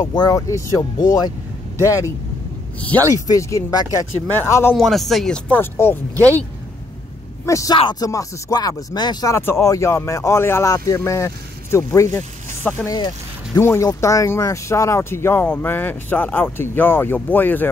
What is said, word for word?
World, it's your boy Daddy Jellyfish getting back at you, man. All I want to say is, first off gate, man, shout out to my subscribers, man. Shout out to all y'all, man. All y'all out there, man, still breathing, sucking air, doing your thing, man. Shout out to y'all, man. Shout out to y'all. Your boy is a